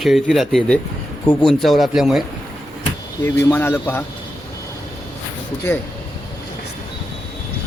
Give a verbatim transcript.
खेळती राहते इथे खूप उंचावर असल्यामुळे. हे विमान आलं पहा. कुठे आहे?